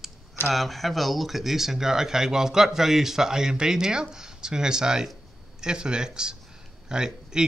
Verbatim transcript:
um, have a look at this and go, okay, well, I've got values for A and B now. So I'm going to say f of x, okay,